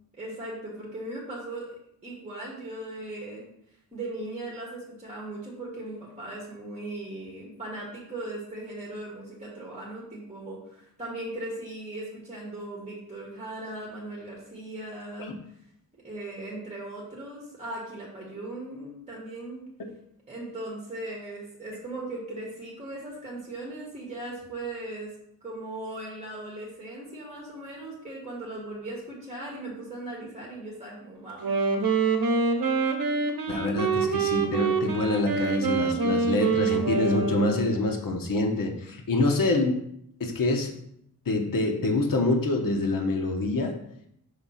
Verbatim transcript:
Exacto, porque a mí me pasó igual, yo de, de niña las escuchaba mucho porque mi papá es muy fanático de este género de música trovano, tipo, también crecí escuchando Víctor Jara, Manuel García, Sí. eh, entre otros, a Quilapayún también. Entonces, es como que crecí con esas canciones y ya después, como en la adolescencia más o menos, que cuando las volví a escuchar y me puse a analizar y yo estaba como, wow. La verdad es que sí, te, te vuelan la cabeza las, las letras, entiendes mucho más, eres más consciente. Y no sé, es que es, te, te, te gusta mucho desde la melodía